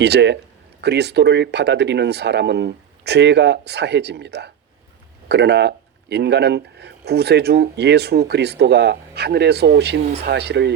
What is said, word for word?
이제 그리스도를 받아들이는 사람은 죄가 사해집니다. 그러나 인간은 구세주 예수 그리스도가 하늘에서 오신 사실을